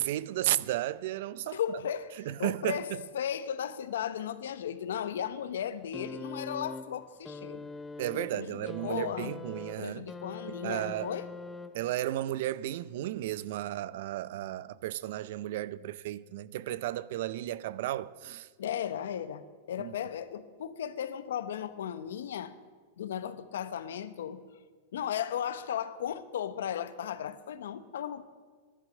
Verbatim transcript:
prefeito da cidade era um safado. O, pre... o prefeito da cidade não tinha jeito, não. E a mulher dele não era lá flor que se cheira. É verdade, ela era uma Boa. mulher bem ruim. A... a... foi? Ela era uma mulher bem ruim mesmo, a, a, a personagem, a mulher do prefeito, né? Interpretada pela Lília Cabral. Era, era. era hum. Porque teve um problema com a Aninha, do negócio do casamento. Não, eu acho que ela contou para ela que estava grávida. Foi não, ela não.